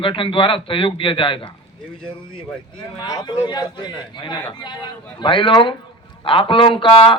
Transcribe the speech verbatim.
संगठन द्वारा सहयोग दिया जाएगा। ये भी जरूरी है भाई, आप लोग करते ना भाई लोग, आप लोगों का